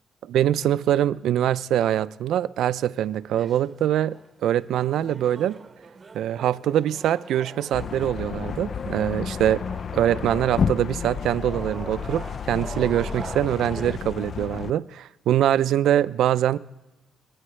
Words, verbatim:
Benim sınıflarım üniversite hayatımda her seferinde kalabalıktı ve öğretmenlerle böyle e, haftada bir saat görüşme saatleri oluyorlardı. E, işte öğretmenler haftada bir saat kendi odalarında oturup kendisiyle görüşmek isteyen öğrencileri kabul ediyorlardı. Bunun haricinde bazen